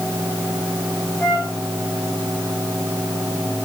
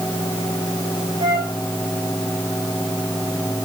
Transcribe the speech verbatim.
(no speech)